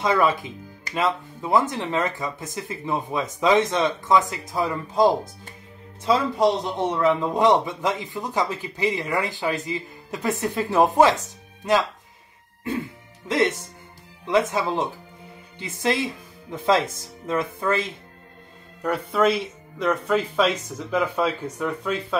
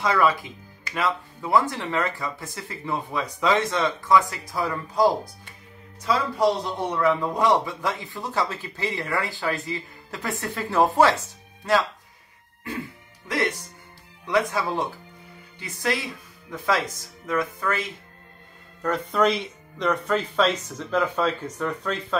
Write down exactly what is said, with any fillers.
hierarchy. Now, the ones in America, Pacific Northwest, those are classic totem poles. Totem poles are all around the world, but the, if you look up Wikipedia, it only shows you the Pacific Northwest. Now, this, let's have a look. Do you see the face? There are three, there are three, there are three faces. It better focus. There are three faces.